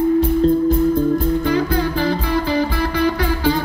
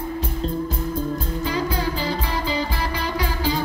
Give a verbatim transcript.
(no speech)